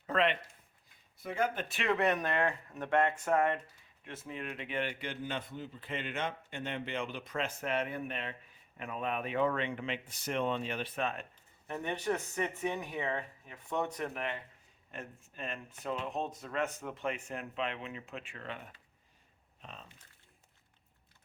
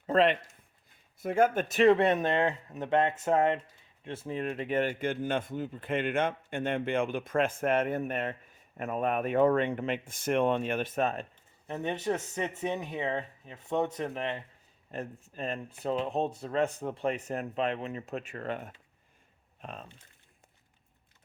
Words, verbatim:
Right. So I got the tube in there on the back side. Just needed to get it good enough lubricated up and then be able to press that in there and allow the O-ring to make the seal on the other side. And this just sits in here, it floats in there, and, and so it holds the rest of the place in by when you put your uh, um,